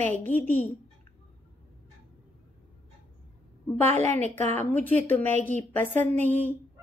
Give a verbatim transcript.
Maggi दी। बाला ने कहा, मुझे तो मैगी पसंद नहीं।